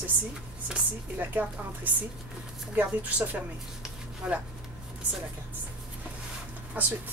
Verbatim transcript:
ceci, ceci, et la carte entre ici. Vous gardez tout ça fermé. Voilà, c'est ça la carte. Ensuite,